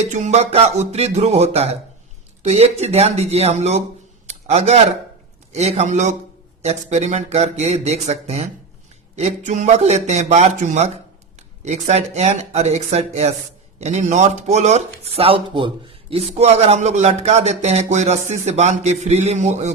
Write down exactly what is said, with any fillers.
चुंबक का उत्तरी ध्रुव होता है। तो एक चीज ध्यान दीजिए, हम लोग अगर एक हम लोग एक्सपेरिमेंट करके देख सकते हैं। एक चुंबक लेते हैं, बार चुंबक, एक साइड एन और एक साइड एस, यानी नॉर्थ पोल और साउथ पोल। इसको अगर हम लोग लटका देते हैं कोई रस्सी से बांध के, फ्रीली